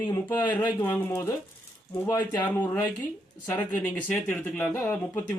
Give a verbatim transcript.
நீங்கள் முப்பதாயிரம் ரூபாய்க்கு வாங்கும் போது மூவாயிரத்தி அறநூறு ரூபாய்க்கு சரக்கு நீங்கள் சேர்த்து எடுத்துக்கலாங்க. அதாவது முப்பத்தி